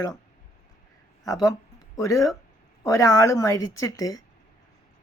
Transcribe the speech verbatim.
അപ്പം ഒരു ഒരാൾ മരിച്ചിട്ട്